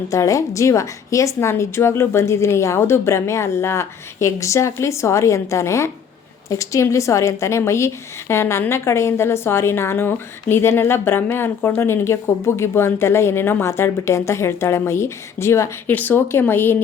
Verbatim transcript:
ಅಂತಾಳೆ ಜೀವ. ಎಸ್, ನಾನು ನಿಜವಾಗ್ಲೂ ಬಂದಿದ್ದೀನಿ, ಯಾವುದು ಭ್ರಮೆ ಅಲ್ಲ, ಎಕ್ಸಾಕ್ಟ್ಲಿ ಸಾರಿ ಅಂತಾನೆ, ಎಕ್ಸ್ಟ್ರೀಮ್ಲಿ ಸಾರಿ ಅಂತಾನೆ. ಮೈ ನನ್ನ ಕಡೆಯಿಂದಲೂ ಸಾರಿ, ನಾನು ಇದನ್ನೆಲ್ಲ ಭ್ರಮೆ ಅಂದ್ಕೊಂಡು ನಿನಗೆ ಕೊಬ್ಬು ಗಿಬ್ಬು ಅಂತೆಲ್ಲ ಏನೇನೋ ಮಾತಾಡ್ಬಿಟ್ಟೆ ಅಂತ ಹೇಳ್ತಾಳೆ ಮೈ. ಜೀವ, ಇಟ್ಸ್ ಓಕೆ ಮೈ,